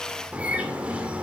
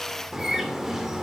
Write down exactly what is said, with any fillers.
(no speech)